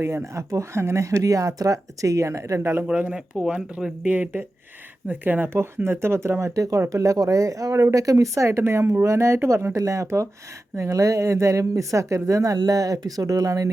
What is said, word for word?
അറിയാൻ. അപ്പോൾ അങ്ങനെ ഒരു യാത്ര ചെയ്യാണ്, രണ്ടാളും കൂടെ അങ്ങനെ പോകാൻ റെഡിയായിട്ട് നിൽക്കുകയാണ്. അപ്പോൾ ഇന്നത്തെ പത്രമായിട്ട് കുഴപ്പമില്ല, കുറേ അവിടെ ഇവിടെയൊക്കെ മിസ്സായിട്ടുണ്ട്, ഞാൻ മുഴുവനായിട്ട് പറഞ്ഞിട്ടില്ല. അപ്പോൾ നിങ്ങൾ എന്തായാലും മിസ്സാക്കരുത്, നല്ല എപ്പിസോഡുകളാണ് ഇനി